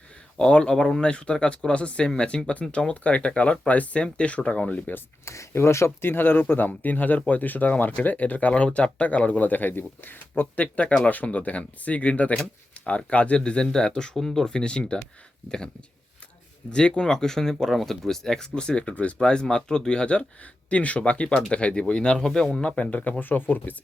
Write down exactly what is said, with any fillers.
All over অন্যায় সুতার কাজ করা আছে, সেম ম্যাচিং পাচ্ছেন, চমৎকার একটা কালার, প্রাইস সেম তেইশশো টাকা অনলি পিয়ার্স। এগুলো সব তিন হাজার উপরে দাম, তিন হাজার পঁয়ত্রিশশো টাকা মার্কেটে। এটার কালার হবে চারটা, কালারগুলো দেখাই দিব, প্রত্যেকটা কালার সুন্দর। দেখেন সি গ্রিনটা দেখেন, আর কাজের ডিজাইনটা এত সুন্দর, ফিনিশিংটা দেখেন, যে কোনো অকেশনে পরার মতো ড্রেস, এক্সক্লুসিভ একটা ড্রেস, প্রাইস মাত্র দুই হাজার তিনশো। বাকি পার্ট দেখাই দিব, ইনার হবে, অন্য প্যান্টের কাপড় সহ ফোর পিস।